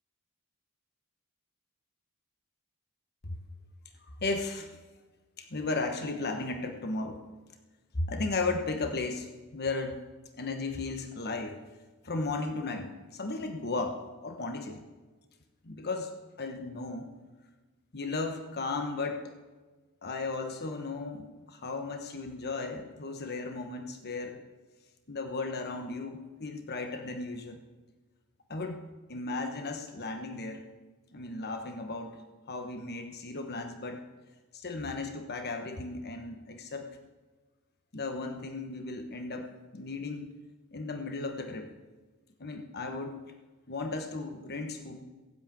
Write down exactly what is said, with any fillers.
If we were actually planning a trip tomorrow, I think I would pick a place where energy feels alive from morning to night. Something like Goa or Pondicherry. Because I know you love calm, but I also know how much you enjoy those rare moments where the world around you feels brighter than usual. I would imagine us landing there. I mean, laughing about how we made zero plans but still managed to pack everything and except the one thing we will end up needing in the middle of the trip. I mean, I would want us to rent food